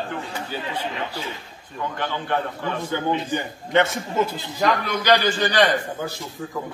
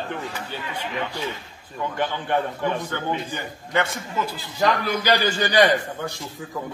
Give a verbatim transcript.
On garde encore. Nous vous aimons bien. Merci pour votre soutien. Jacques Longuet de Genève. Ça va chauffer comme